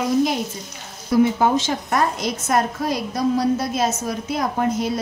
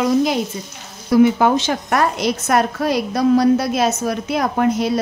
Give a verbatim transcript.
तळून घ्यायचे. तुम्ही पाहू शकता एकसारखं एकदम मंद गॅसवरती आपण हे